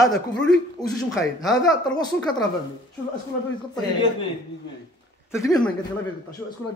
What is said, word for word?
هذا كوفرولي وزوج مخايل، هذا trois cent quatre-vingt. شوف اسكو لا فيغيتي تقطع ثلاثمية وثمانين. ثلاثمية وثمانين قالت لي لا فيغيتي. شوف اسكو